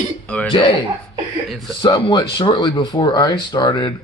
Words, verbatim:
Jay, somewhat shortly before I started